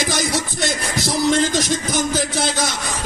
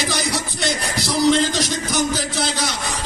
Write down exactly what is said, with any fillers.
এটাই হচ্ছে সম্মিলিত সিদ্ধান্তের জায়গা।